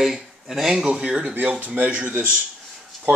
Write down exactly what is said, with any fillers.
an angle here to be able to measure this